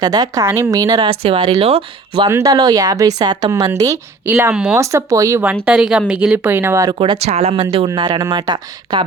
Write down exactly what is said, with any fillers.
కదా. కానీ మీనరాశి వారిలో వందలో యాభై శాతం మంది ఇలా మోసపోయి ఒంటరిగా మిగిలిపోయిన వారు కూడా చాలామంది ఉన్నారనమాట.